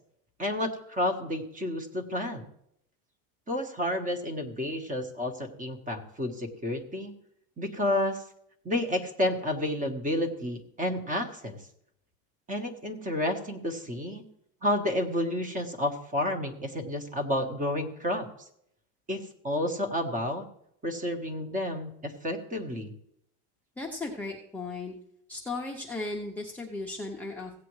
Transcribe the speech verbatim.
and what crop they choose to plant. Post harvest innovations also impact food security because they extend availability and access. And it's interesting to see how the evolutions of farming isn't just about growing crops, it's also about preserving them effectively. That's a great point. Storage and distribution are of